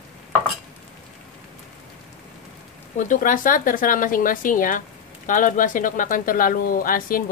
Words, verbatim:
Untuk rasa terserah masing-masing ya. Kalau dua sendok makan terlalu asin